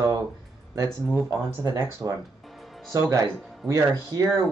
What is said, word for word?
So let's move on to the next one. So guys, we are here